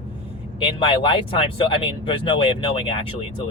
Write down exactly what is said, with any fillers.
in my lifetime. So, I mean, there's no way of knowing actually until